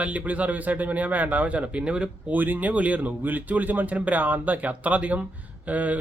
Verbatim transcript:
തല്ലിപ്പൊളി service ആയിട്ട് ഞാൻ വേണ്ടാന്ന് വെച്ചാണ്. പിന്നെ ഒരു പൊരിഞ്ഞ വിളിയായിരുന്നു, വിളിച്ച് വിളിച്ച് മനുഷ്യനെ ഭ്രാന്താക്കി. അത്ര അധികം